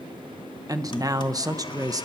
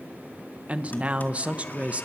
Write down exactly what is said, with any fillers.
And now such grace